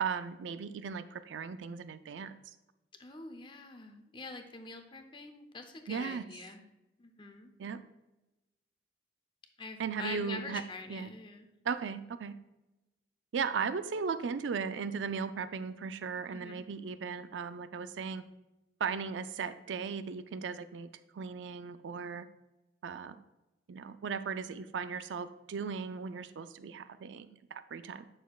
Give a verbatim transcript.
Um, maybe even, like, preparing things in advance. Oh, yeah. Yeah, like the meal prepping? That's a good Yes. idea. Mhm. Yep. I've And have I've you never ha tried yeah. it, yeah. Okay, okay. Yeah, I would say look into it, into the meal prepping for sure, and then Mhm. maybe even, um, like I was saying, finding a set day that you can designate to cleaning or, uh, you know, whatever it is that you find yourself doing when you're supposed to be having that free time.